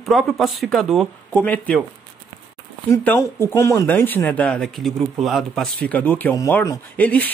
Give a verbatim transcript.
o próprio pacificador cometeu. Então, o comandante, né, da, daquele grupo lá do pacificador, que é o Mornon, ele